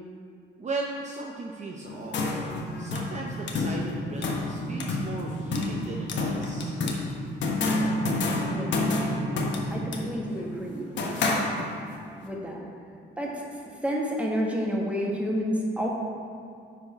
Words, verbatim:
Well, something feels off. Sometimes that silent presence feels more healing than it does. I completely agree with that. But sense energy in a way humans all